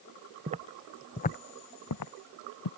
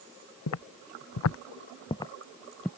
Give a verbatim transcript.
(no speech)